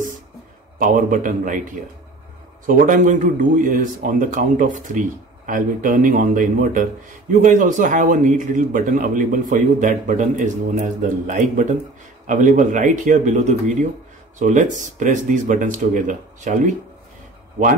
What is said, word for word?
power button right here. So what I'm going to do is, on the count of three, I'll be turning on the inverter. You guys also have a neat little button available for you. That button is known as the like button, available right here below the video. So let's press these buttons together, shall we? One,